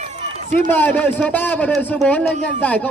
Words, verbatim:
Xin mời đội số ba và đội số bốn lên nhận giải.